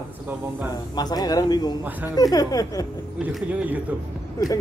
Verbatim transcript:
suka bongkar. Masangnya kadang bingung. Masangnya bingung. Ujung-ujungnya YouTube.